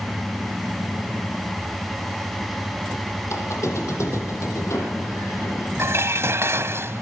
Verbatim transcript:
(no speech)